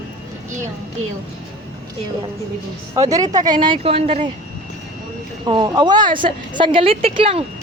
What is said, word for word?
Iyo. Iyo. Iyo. O, diri ta kay naikuan diri. Oh, awa, sa, sanggalitik lang.